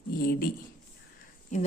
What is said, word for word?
E D. இந்த